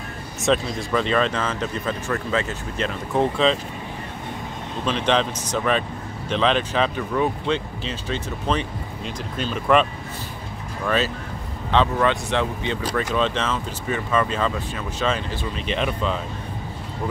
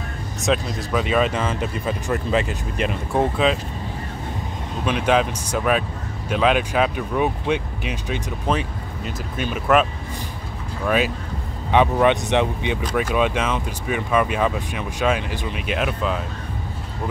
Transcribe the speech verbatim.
Secondly, this is Brother Yardan, W F I Detroit, coming back at you with yet another cold cut. We're going to dive into Sirach, the latter chapter, real quick, getting straight to the point, getting to the cream of the crop. All right. Abba Rajazah will be able to break it all down through the spirit and power of Yahweh Hashem Shai, and Israel may get edified. We're